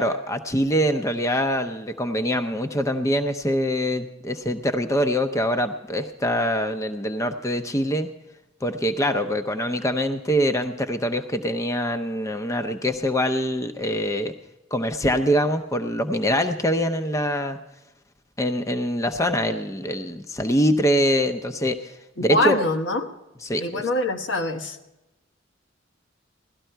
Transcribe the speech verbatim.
A Chile en realidad le convenía mucho también ese, ese territorio que ahora está en el- del norte de Chile, porque claro, pues económicamente eran territorios que tenían una riqueza igual eh, comercial, digamos, por los minerales que habían en la, en, en la zona, el, el salitre, entonces, de hecho, Guano, ¿no? El sí, guano de las aves.